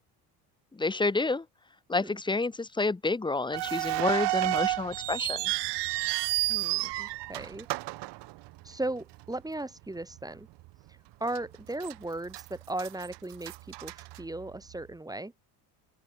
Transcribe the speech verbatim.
They sure do. Life Hmm. experiences play a big role in choosing words and emotional expression. Hmm, okay. So let me ask you this then. Are there words that automatically make people feel a certain way?